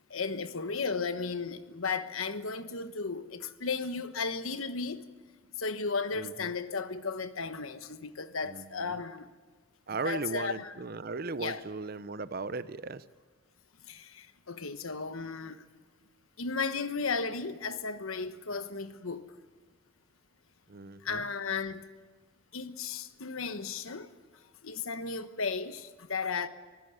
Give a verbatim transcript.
And for real, I mean, but I'm going to, to explain you a little bit so you understand the topic of the dimensions because that's Mm-hmm. um I really that's wanted. uh, Uh, I really want yeah. to learn more about it. Yes. Okay, so um, imagine reality as a great cosmic book, Mm-hmm. and each dimension is a new page that